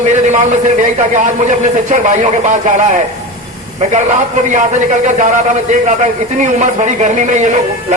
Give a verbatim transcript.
मेरे दिमाग में सिर्फ यही था कि आज मुझे अपने शिक्षक भाइयों के पास जाना है। मैं कल रात को भी यहाँ से निकल कर जा रहा था, मैं देख रहा था इतनी उमस भरी गर्मी में ये लोग